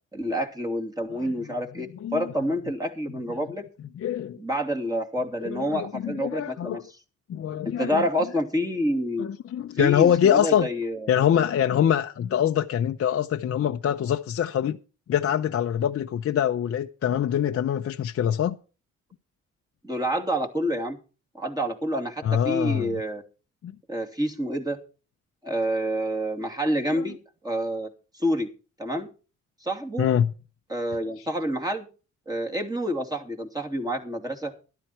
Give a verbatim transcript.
الاكل والتموين ومش عارف ايه، فانا اطمنت الاكل من ريبابليك بعد الحوار ده، لان هو حرفيا ريبابليك ما اتلمسش. انت تعرف اصلا في يعني هو جه اصلا يعني هم يعني هم انت قصدك يعني انت قصدك ان هم بتاعت وزاره الصحه دي جت عدت على الريبابليك وكده ولقيت تمام الدنيا تمام ما فيش مشكله صح؟ دول عدوا على كله يا عم، عدوا على كله. انا حتى آه. في في اسمه ايه ده آه محل جنبي آه سوري تمام، صاحبه آه يعني صاحب المحل آه ابنه يبقى صاحبي، كان صاحبي ومعايا في المدرسه